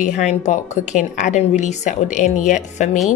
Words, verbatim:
behind bulk cooking hadn't really settled in yet for me.